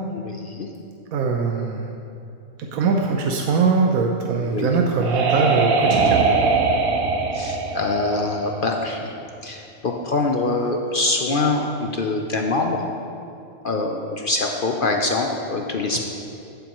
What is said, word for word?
Oui. Hem, comment prends-tu soin de ton Oui. bien-être mental au quotidien? Heu, bah, pour prendre, heu, soin de d'un membre, heu, du cerveau par exemple, de l'esprit